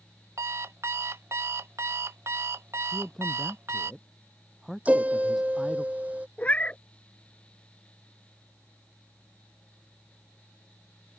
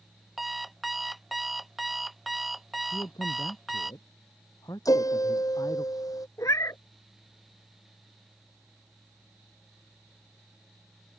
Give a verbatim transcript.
He had come back to it, heartsick of his idle...